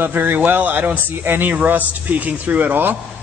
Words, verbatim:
Very well. I don't see any rust peeking through at all.